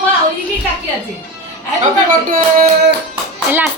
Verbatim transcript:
ওইদিকে তাকিয়ে আছে। Happy birthday. লাস্ট